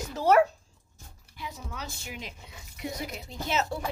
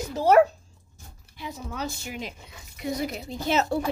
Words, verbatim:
This door has a monster in it. Because, okay, we can't open